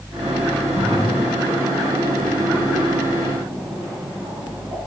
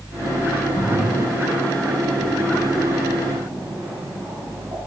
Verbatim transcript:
(no speech)